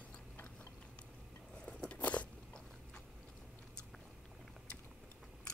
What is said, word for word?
(no speech)